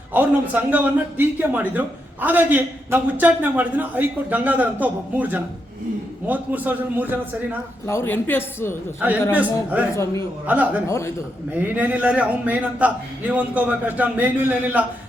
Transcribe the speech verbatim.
ಅವ್ರು ನಮ್ಮ ಸಂಘವನ್ನು ಟೀಕೆ ಮಾಡಿದರು. ಹಾಗಾಗಿ ನಾವು ಉಚ್ಚಾಟನೆ ಮಾಡಿದ್ನ ಹೈಕೋರ್ಟ್ ಗಂಗಾಧರ್ ಅಂತ ಒಬ್ಬ ಮೂರು ಜನ ಮೂವತ್ಮೂರು ಸಾವಿರ ಜನ ಮೂರು ಜನ ಸರಿನಾ? ಅವ್ರು ಎನ್ ಪಿ ಎಸ್ ಅಲ್ಲ, ಅದೇ ಮೈನ್ ಏನಿಲ್ಲ ರೀ, ಅವ್ನು ಮೈನ್ ಅಂತ ನೀವು ಅಂದ್ಕೋಬೇಕಷ್ಟೇ. ಅವ್ನು ಮೈನ್ ಇಲ್ಲ ಏನಿಲ್ಲ,